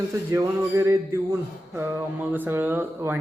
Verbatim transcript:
जेवण वगैरे देऊन मग सगळं